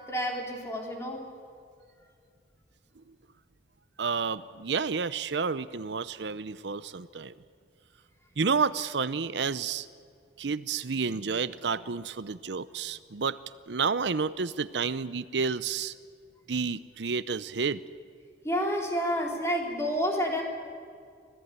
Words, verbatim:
gravity falls, you know. Uh, yeah, yeah, sure, we can watch Gravity Falls sometime. You know what's funny? As kids, we enjoyed cartoons for the jokes, but now I notice the tiny details the creators hid. Yes, yes, like those adapt.